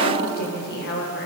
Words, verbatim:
activity, however,